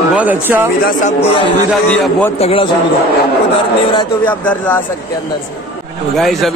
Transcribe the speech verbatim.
बहुत अच्छा सुविधा सब सुविधा दिया, बहुत तगड़ा सुविधा। आपको दर्द नहीं हो रहा है तो भी आप दर्द ला सकते हैं अंदर से। गाइस